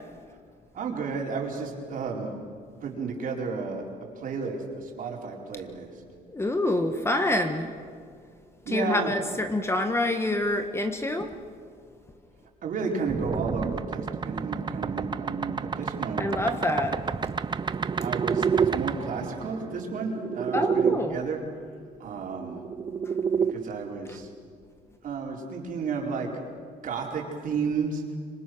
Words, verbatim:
I'm good. I was just um, putting together a, a playlist, a Spotify playlist. Ooh, fun. Do you yeah. have a certain genre you're into? I really kind of go all over the place depending on kind of but this one. I love that. I was, it was more classical, this one. I was oh. putting together um, because I was, uh, I was thinking of like Gothic themes.